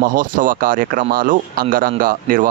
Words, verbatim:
మహోత్సవ కార్యక్రమాలు అంగరంగ నిర్వహణ